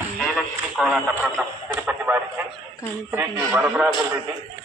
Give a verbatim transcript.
జయలక్ష్మి కోలాట బృందం తిరుపతి వారికి శ్రీ వరదరాజుల రెడ్డి